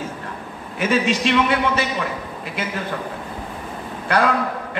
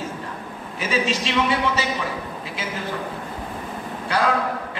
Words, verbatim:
এদের দৃষ্টিভঙ্গির মধ্যেই পড়ে এই কেন্দ্রীয় সরকার। কারণ